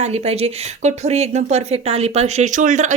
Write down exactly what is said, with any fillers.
आली पाहिजे, कटोरी एकदम परफेक्ट आली पाहिजे, शोल्डर